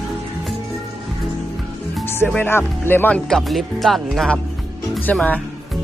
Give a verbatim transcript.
เซเว่นอัพเลมอนกับลิปตันนะครับใช่ไหม